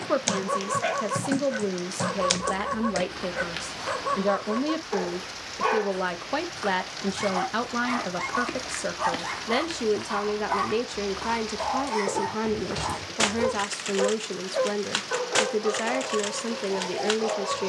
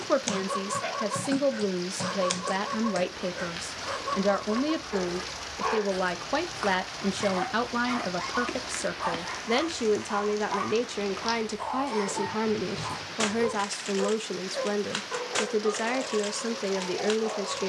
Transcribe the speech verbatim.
Sulphur pansies have single blooms laying flat on white papers and are only approved if they will lie quite flat and show an outline of a perfect circle. Then she would tell me that my nature inclined to quietness and harmony, while hers asked for motion and splendor, with the desire to know something of the early history